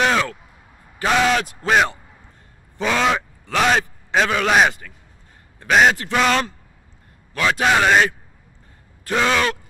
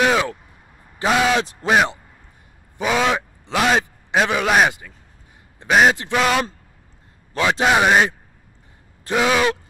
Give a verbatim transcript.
do God's will for life everlasting, advancing from mortality to